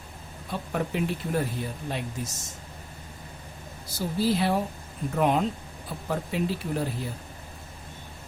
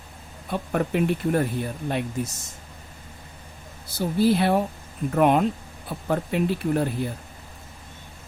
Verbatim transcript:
a perpendicular here like this. So we have drawn a perpendicular here.